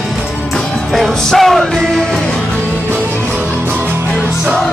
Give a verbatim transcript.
Eu sou livre, eu sou